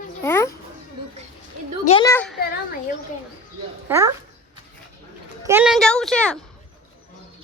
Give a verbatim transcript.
હે જેના હા કેને જવું છે